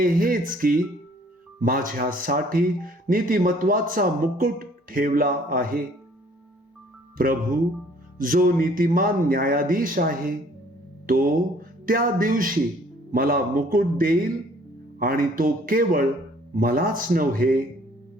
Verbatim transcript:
हेच की माझ्यासाठी नीतिमत्वाचा मुकुट ठेवला आहे. प्रभू जो नीतिमान न्यायाधीश आहे तो त्या दिवशी मला मुकुट देईल आणि तो केवळ मलाच नव्हे